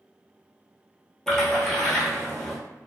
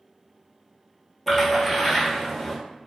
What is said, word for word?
(no speech)